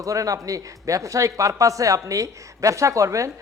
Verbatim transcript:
করেন আপনি ব্যবসায়িক পারপাসে আপনি ব্যবসা করবেন,